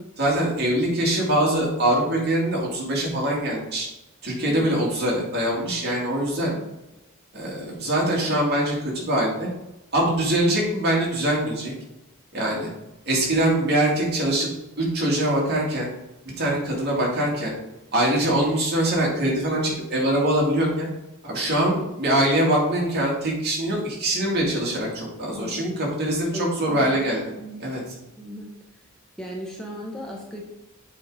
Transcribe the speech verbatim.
Zaten evlilik yaşı bazı Avrupa ülkelerinde otuz beşe falan gelmiş. Türkiye'de bile otuza dayanmış. Yani o yüzden e, zaten şu an bence kötü bir halde. Ama düzelecek mi? Bence düzelmeyecek. Yani eskiden bir erkek çalışıp üç çocuğa bakarken, bir tane kadına bakarken, ayrıca onun üstüne mesela kredi falan çekip ev araba alabiliyorken, abi şu an bir aileye bakma imkanı tek kişinin yok, iki kişinin bile çalışarak çok daha zor. Çünkü kapitalizm çok zor bir hale geldi. Evet. Yani şu anda asgari